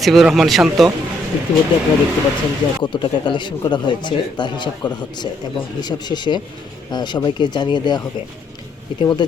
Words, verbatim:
সিবুর রহমান শান্ত ইতিমধ্যে আপনারা দেখতে পাচ্ছেন যে কত টাকা কালেকশন করা হয়েছে তা হিসাব করা হচ্ছে এবং হিসাব শেষে সবাইকে জানিয়ে দেওয়া হবে। ইতিমধ্যে